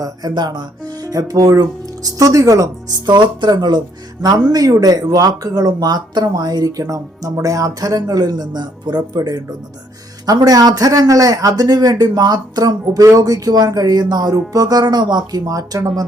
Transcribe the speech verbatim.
എന്താണ്? എപ്പോഴും സ്തുതികളും സ്തോത്രങ്ങളും നന്ദിയുടെ വാക്കുകളും മാത്രമായിരിക്കണം നമ്മുടെ അധരങ്ങളിൽ നിന്ന് പുറപ്പെടേണ്ടുന്നത്. നമ്മുടെ അധരങ്ങളെ അതിനുവേണ്ടി മാത്രം ഉപയോഗിക്കുവാൻ കഴിയുന്ന ഒരു ഉപകരണമാക്കി മാറ്റണമെന്ന്